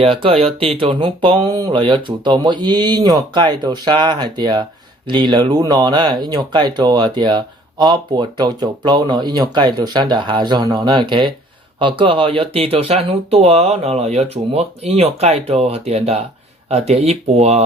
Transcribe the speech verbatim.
giờ có yo ti trộn hút bông rồi yo chủ tàu mỗi ý nhỏ cay trâu xa hay thì lì là lú nọ nè ý nhỏ cay trâu thì ó bùa trâu trâu plau nọ ý nhỏ cay trâu xa đã hạ rồi nọ nè cái họ có họ yo ti trâu xa hút tua nó là yo chủ mỗi ý nhỏ cay trâu thì đã thì ý bùa